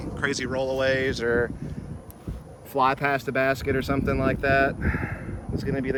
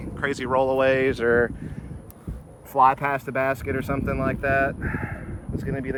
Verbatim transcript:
crazy rollaways or fly past the basket or something like that. It's going to be the